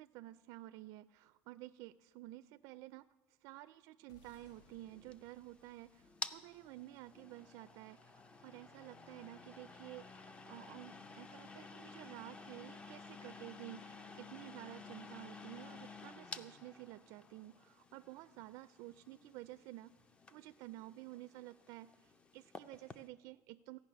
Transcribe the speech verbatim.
समस्या हो रही है। और देखिए, सोने से पहले ना सारी जो चिंताएँ होती हैं, जो डर होता है, वो मेरे मन में आके बस जाता है। और ऐसा लगता है ना कि देखिए अ अ, ऐसा लगता है कि ये जो रात है ये कैसे कटेगी? इतनी ज़्यादा चिंता होती है और इतना मैं सोचने से लग जाती हूँ। और बहुत ज़्यादा सोचने की वजह से ना मुझे तनाव भी होने सा लगता है। इसकी वजह से देखिए, एक तो